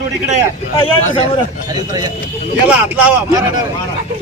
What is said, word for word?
इकडे या समोर याला हात लावा.